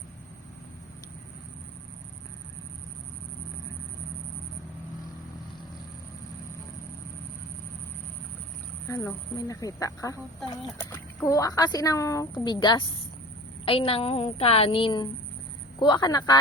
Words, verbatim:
Ano, may nakita ka? Kuha kasi ng bigas. Ay, ng kanin. Kuha ka na kanin.